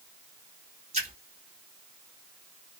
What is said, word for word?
(no speech)